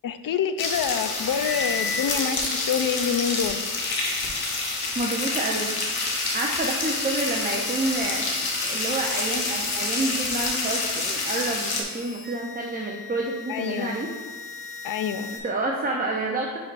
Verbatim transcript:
احكي لي كده اخبار الدنيا معاكي في الشغل ايه اليومين دول؟ مضغوطة أوي. عارفة ضغط الشغل لما يكون اللي هو أيام أيام المفروض نعمل خلاص نقرب من التسليم، المفروض هنسلم البروجكت اللي احنا شغالين ايوه عليه. ايوه. بتبقى وقت صعب أوي، ضغط